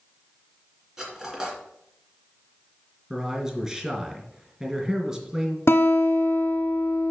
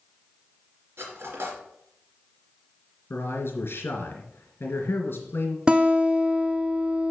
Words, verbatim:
Her eyes were shy, and her hair was plain